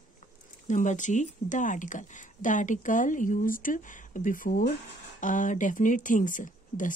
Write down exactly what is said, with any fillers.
Number three, the article. The article used before uh, definite things. The